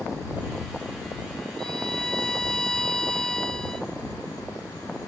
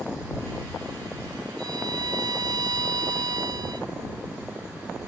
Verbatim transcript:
(no speech)